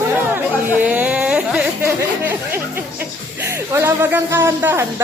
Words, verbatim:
Yeah. Wala bagang kahanda-handa.